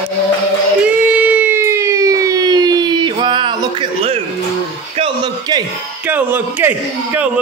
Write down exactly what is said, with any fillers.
Wow, look at Luke. Go, Lukey. Go, Lukey. Go, Lukey.